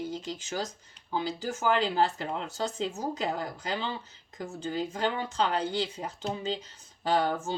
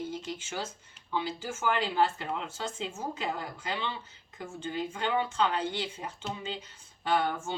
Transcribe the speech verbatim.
ayez quelque chose. En mettre deux fois les masques. Alors, soit c'est vous qui vraiment, que vous devez vraiment travailler et faire tomber euh, vos